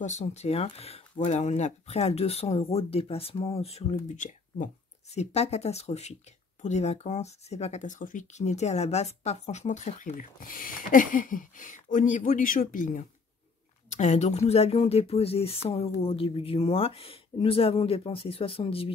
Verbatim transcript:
soixante et un. Voilà, on est à peu près à deux cents euros de dépassement sur le budget. Bon, c'est pas catastrophique. Pour des vacances, c'est pas catastrophique, qui n'était à la base pas franchement très prévu. Au niveau du shopping, euh, donc nous avions déposé cent euros au début du mois. Nous avons dépensé soixante-dix-huit